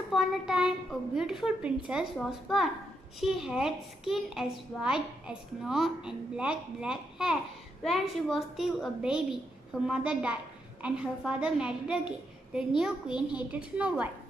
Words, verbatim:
Upon a time, a beautiful princess was born. She had skin as white as snow and black, black hair. When she was still a baby, her mother died and her father married again. The new queen hated Snow White.